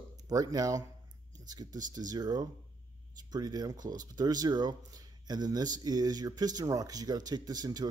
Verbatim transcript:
right now, let's get this to zero. It's pretty damn close, but there's zero. And then this is your piston rod, because you got to take this into